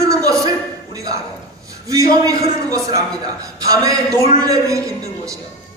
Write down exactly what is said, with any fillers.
흐르는 것을 우리가 알아요. 위험이 흐르는 것을 압니다. 밤에 놀램이 있는 곳이요.